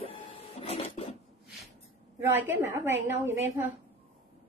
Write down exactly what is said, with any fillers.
Rồi cái mã vàng nâu giùm em ha.